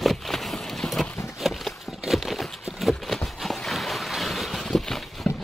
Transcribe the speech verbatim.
(no speech)